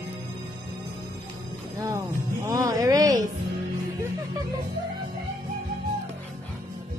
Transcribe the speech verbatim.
No. Oh, erase.